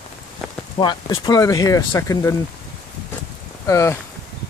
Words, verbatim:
Right, let's pull over here a second and uh,